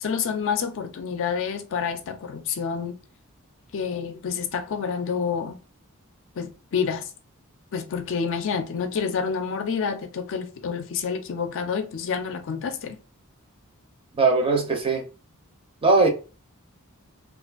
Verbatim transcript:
Solo son más oportunidades para esta corrupción que pues está cobrando pues vidas. Pues porque imagínate, no quieres dar una mordida, te toca el, el oficial equivocado y pues ya no la contaste. La verdad es que sí. No, y